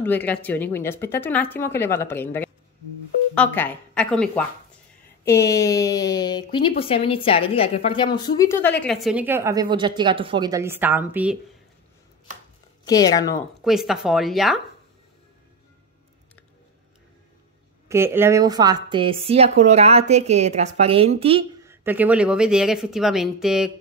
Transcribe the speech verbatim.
due creazioni, quindi aspettate un attimo che le vado a prendere. Ok, eccomi qua. E quindi possiamo iniziare. Direi che partiamo subito dalle creazioni che avevo già tirato fuori dagli stampi, che erano questa foglia, che le avevo fatte sia colorate che trasparenti, perché volevo vedere effettivamente